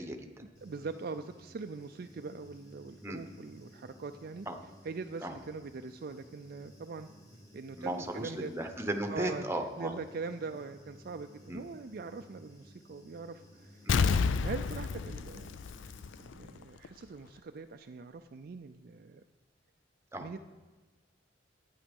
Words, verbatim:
جدا. بالظبط اه بالظبط السلم الموسيقي بقى وال- والحروف مم. وال- والحركات يعني. اه هي ديت بس اللي اه كانوا بيدرسوها، لكن آه، طبعا ما النوتات والكلام وصلوش ده. لل- للنوتات. اه اه لل- اه الكلام ده آه، يعني كان صعب جدا. مم. هو بيعرفنا بالموسيقى وبيعرف. مم. هل تروح حصة الموسيقى ديت عشان يعرفوا مين ال مين اه